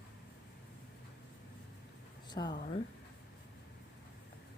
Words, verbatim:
สอง